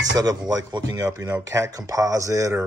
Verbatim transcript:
instead of like looking up, you know, cat composite or